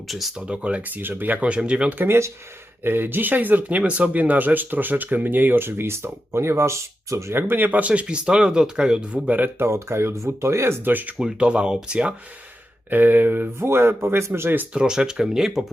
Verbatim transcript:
czysto do kolekcji, żeby jakąś M dziewięć mieć. Dzisiaj zerkniemy sobie na rzecz troszeczkę mniej oczywistą, ponieważ cóż, jakby nie patrzeć, pistolet od K J W, Beretta od K J W to jest dość kultowa opcja. W E powiedzmy, że jest troszeczkę mniej popularna.